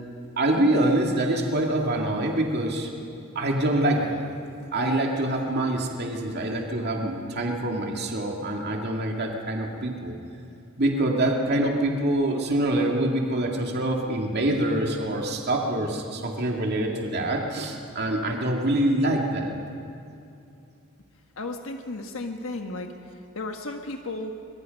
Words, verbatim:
I'll be honest, that is quite of annoying because I don't like that. I like to have my spaces. I like to have time for myself, and I don't like that kind of people because that kind of people sooner or later will become like some sort of invaders or stalkers, something related to that, and I don't really like that. I was thinking the same thing. Like, there are some people